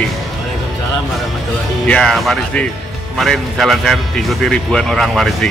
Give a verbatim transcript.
Waalaikumsalam warahmatullahi wabarakatuh. Ya, Pak Rizdi, kemarin jalan saya diikuti ribuan orang, Pak Rizdi.